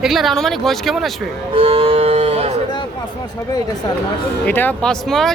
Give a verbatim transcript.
এগুলার আনুমানিক বয়স কেমন আসবে? এটা পাঁচ মাস হবে, এটা চার মাস। এটা পাঁচ মাস